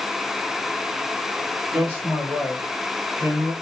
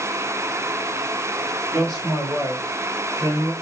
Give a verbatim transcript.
Lost my way. Can you